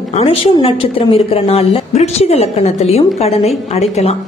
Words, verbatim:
அனுஷம் நட்சத்திரம் இருக்கிற நாள்ல விருச்சிக லக்கணத்திலையும் கடனை அடைக்கலாம்.